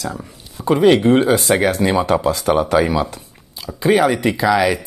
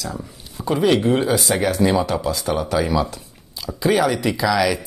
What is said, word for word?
Akkor végül összegezném a tapasztalataimat. A Creality K egy